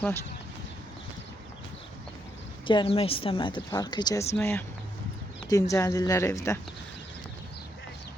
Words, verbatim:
var. Gəlmək istəmədi parka gəzməyə. Dincəldirlər evdə.